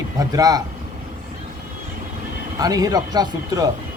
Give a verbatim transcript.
भद्रा आणि हे रक्षासूत्र